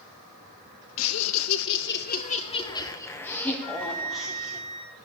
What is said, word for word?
(no speech)